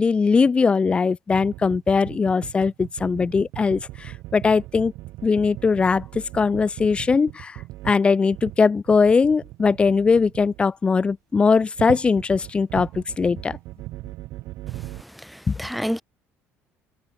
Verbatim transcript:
live your life than compare yourself with somebody else. But I think we need to wrap this conversation and I need to keep going. But anyway, we can talk more more such interesting topics later. Thank